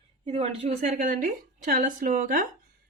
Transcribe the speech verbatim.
ఇదిగోండి చూసారు కదండి, చాలా స్లోగా